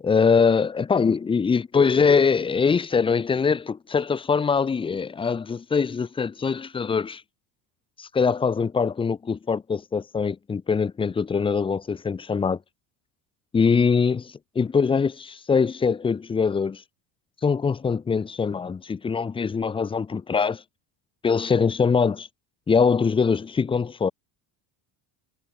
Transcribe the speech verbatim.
Ah, epá, e, e depois é, é isto, é não entender, porque de certa forma ali é, há dezasseis, dezassete, dezoito jogadores que se calhar fazem parte do núcleo forte da seleção e que independentemente do treinador vão ser sempre chamados. E, e depois há estes seis, sete, oito jogadores que são constantemente chamados e tu não vês uma razão por trás para eles serem chamados. E há outros jogadores que ficam de fora